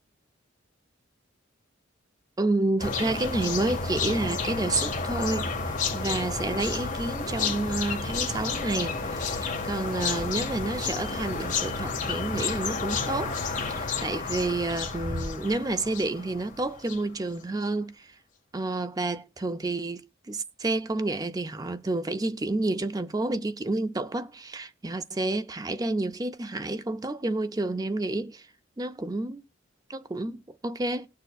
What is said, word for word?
Ừm, thực ra cái này mới chỉ là cái đề xuất thôi và sẽ lấy ý kiến trong, ơ, tháng sáu này. Còn, ờ, nếu mà nó trở thành sự thật thì em nghĩ là nó cũng tốt, tại vì, ờ, ừm, nếu mà xe điện thì nó tốt cho môi trường hơn. Ờ, và thường thì xe công nghệ thì họ thường phải di chuyển nhiều trong thành phố và di chuyển liên tục á, thì họ sẽ thải ra nhiều khí thải không tốt cho môi trường thì em nghĩ nó cũng nó cũng ok.